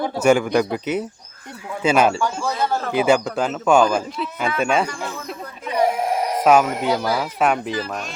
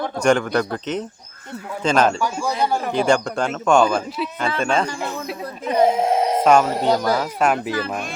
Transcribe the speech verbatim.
జలుబు దగ్గుకి తినాలి, ఈ దెబ్బతో పోవాలి. అంతేనా? సాములు బియ్యమా, సాం బియ్యమా?